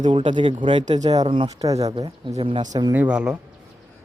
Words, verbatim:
যদি উল্টা দিকে ঘুরাইতে যায় আরও নষ্ট হয়ে যাবে, যেমনি আছে এমনি ভালো।